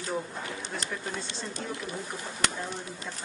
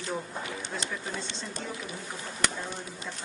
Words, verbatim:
Respecto en ese sentido, que el único facultado de dictar